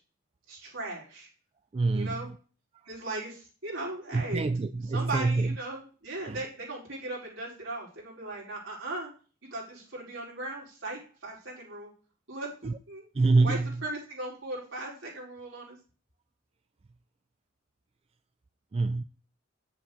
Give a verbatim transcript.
It's trash. You Mm. know? It's like it's you know, It's hey, tainted. It's somebody, you tainted. know, yeah, they they gonna pick it up and dust it off. They're gonna be like, nah, uh-uh. You thought this was for to be on the ground? Psych, five second rule. Look, white supremacy gonna pull the five second rule on us. Mm.